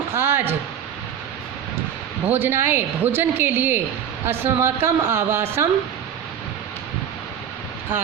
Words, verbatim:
आज भोजनाय भोजन के लिए अस्माकम आवासम